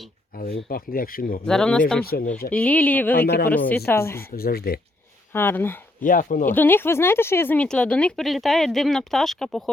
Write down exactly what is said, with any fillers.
Але він пахне як шинок. Зараз у нас там все, лілії великі порозцвітали. Завжди. Гарно. Як воно? І до них, ви знаєте, що я замітила? До них прилітає димна пташка, похожа